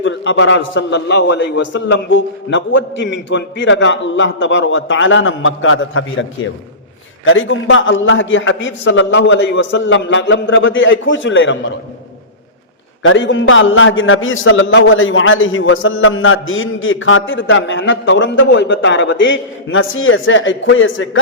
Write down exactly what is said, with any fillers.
Abarar sallallahu alaihi wasallam bu nabuwat ki mingthon piraga Allah tabaraka wa ta'ala na Makkah da thabirakhiyew karigumba Allah gi Habib sallallahu alaihi wasallam laglamdrabadi ai khoi sulai ramaro karigumba Allah gi Nabi sallallahu alaihi wa alihi wasallam na din gi khatir da mehnat tawram da boi batarabadi ngasi ase ai khoi ase